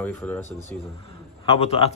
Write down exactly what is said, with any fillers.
for the rest of the season. How about the